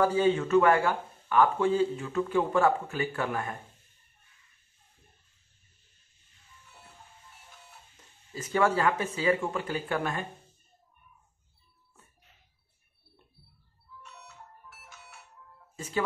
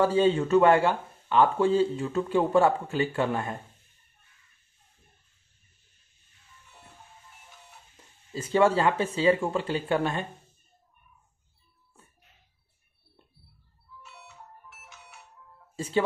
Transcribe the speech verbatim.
बाद ये यूट्यूब आएगा, आपको ये यूट्यूब के ऊपर आपको क्लिक करना है। इसके बाद यहाँ पे शेयर के ऊपर क्लिक करना है। इसके बाद